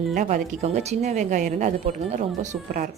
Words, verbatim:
நல்லா வதக்கிக்கோங்க. சின்ன வெங்காயம் இருந்தால் அது போட்டுக்கோங்க, ரொம்ப சூப்பராக இருக்கும்.